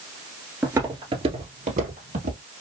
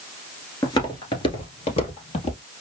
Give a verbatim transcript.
(no speech)